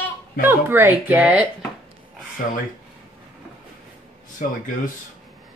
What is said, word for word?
No, don't, don't break it. it. Silly. Silly goose.